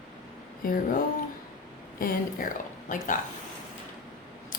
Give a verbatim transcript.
arrow, and arrow, like that.